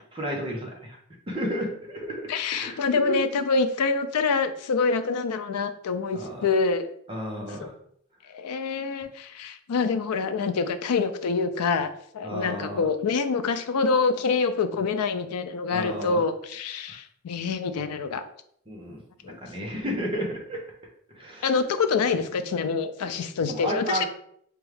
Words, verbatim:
プライドがいるそうだよね。まあでもね、多分一回乗ったらすごい楽なんだろうなって思いつつ、あえー、まあでもほら、なんていうか体力というか、なんかこうね、昔ほどキレよく漕げないみたいなのがあると、ねえ、みたいなのが。うん、なんかね。あ、乗ったことないですか、ちなみにアシスト自転車。私